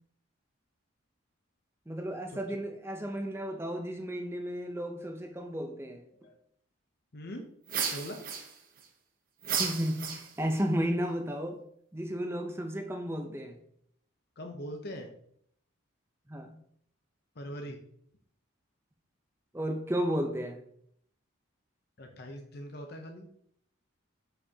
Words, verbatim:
मतलब ऐसा दिन, चुपचाप। ऐसा महीना बताओ जिस महीने में लोग सबसे कम बोलते हैं। हम्म क्या बोला? ऐसा महीना बताओ जिसमें लोग सबसे कम बोलते हैं। कम बोलते हैं? हाँ। फरवरी। और क्यों बोलते हैं? अट्ठाईस दिन का होता है खाली।